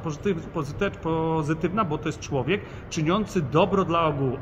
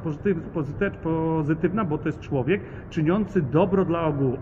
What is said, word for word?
Pozytyw, pozytywna, bo to jest człowiek czyniący dobro dla ogółu.